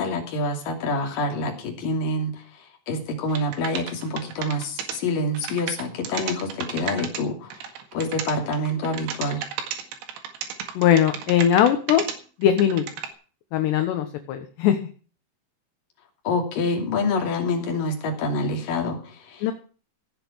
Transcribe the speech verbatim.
a la que vas a trabajar, la que tienen este, como la playa, que es un poquito más silenciosa? ¿Qué tan lejos te queda de tu pues, departamento habitual? Bueno, en auto, diez minutos. Caminando no se puede. Ok, bueno, realmente no está tan alejado. No.